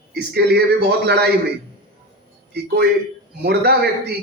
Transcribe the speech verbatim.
इसके लिए भी बहुत लड़ाई हुई कि कोई मुर्दा व्यक्ति